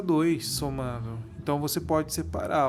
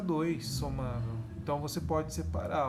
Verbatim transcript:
dois somando. Então você pode separar.